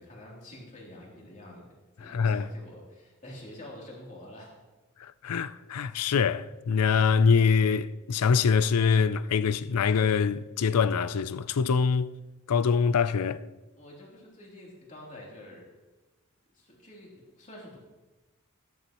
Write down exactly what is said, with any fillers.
看他们青春洋溢的样子，自己想起我在学校的生活了。是，那你想起的是哪一个学哪一个阶段呢？是什么？初中、高中、大学？我这不是最近刚在这儿，是这算是